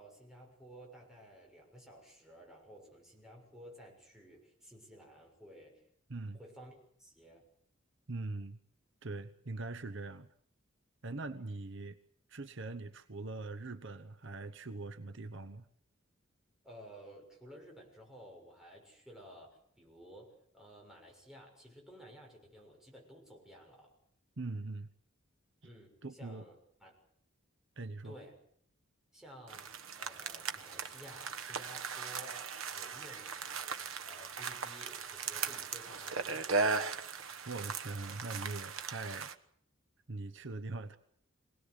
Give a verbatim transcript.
到新加坡大概两个小时，然后从新加坡再去新西兰会嗯会方便一些。嗯，对，应该是这样的。哎，那你之前你除了日本还去过什么地方吗？呃，除了日本之后，我还去了，比如呃马来西亚。其实东南亚这边我基本都走遍了。嗯嗯，嗯，都像我，马，哎，你说。对，像呃马来西亚、新加坡、还有越南、呃菲律宾这些对你非常的友好。我的天呐，那你也太，你去的地方也太